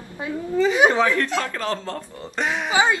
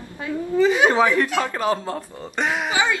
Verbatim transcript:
Why are you talking all muffled? Why are you